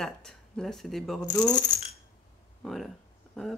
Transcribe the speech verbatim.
Là, c'est des bordeaux. Voilà. Hop.